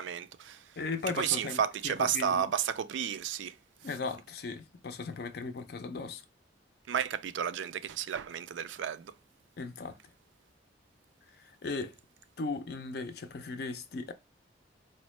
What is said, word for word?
E poi, poi sì, infatti, cioè, basta, basta coprirsi. Esatto, sì, posso sempre mettermi qualcosa addosso. Mai capito la gente che si lamenta del freddo. Infatti. E tu invece preferiresti